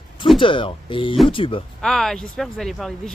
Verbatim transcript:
Twitter et YouTube. Ah, j'espère que vous allez parler des jeux.